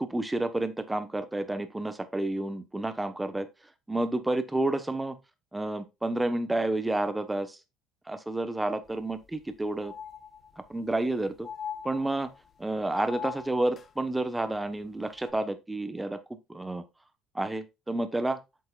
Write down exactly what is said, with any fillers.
खूप उशिरापर्यंत काम करतायत आणि पुन्हा सकाळी येऊन पुन्हा काम करतायत. मग दुपारी थोडंसं मग अ, पंधरा मिनिटाऐवजी अर्धा तास असं जर झाला तर मग ठीक आहे तेवढं आपण ग्राह्य धरतो. पण मग अ, अर्ध्या तासाच्या वर पण जर झालं आणि लक्षात आलं, की याला खूप अ, आहे, तर मग त्याला